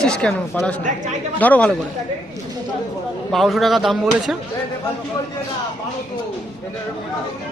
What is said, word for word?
কেন পড়াশোনা ধরো ভালো করে বারোশো টাকা দাম বলেছে।